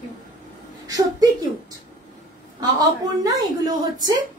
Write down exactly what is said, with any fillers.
সত্যি কিউট। অপর্ণা, এগুলো হচ্ছে